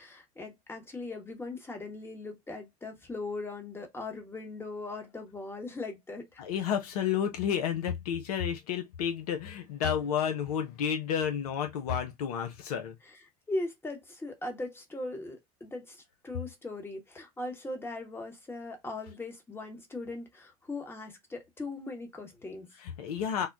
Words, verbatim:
Ac- Actually, everyone suddenly looked at the floor on the or window or the wall like that. Yeah, absolutely, and the teacher still picked the one who did uh, not want to answer. Yes, that's uh, that's true. That's true story. Also, there was uh, always one student who asked too many questions. Yeah,